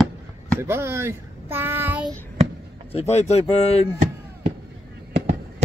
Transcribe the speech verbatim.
Say bye. Bye. Say bye, Typhoon.